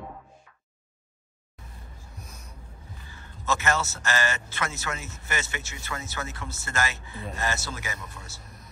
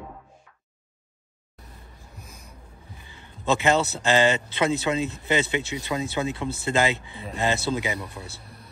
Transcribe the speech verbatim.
Well, Kels, uh, twenty twenty, first victory of twenty twenty comes today. Yeah. Uh, sum the game up for us.